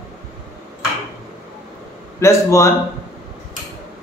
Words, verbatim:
plus one